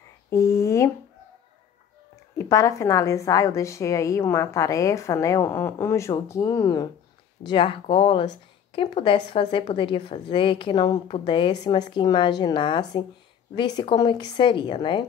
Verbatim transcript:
E, e para finalizar, eu deixei aí uma tarefa, né, um, um joguinho de argolas. Quem pudesse fazer, poderia fazer. Quem não pudesse, mas que imaginasse, visse como é que seria, né?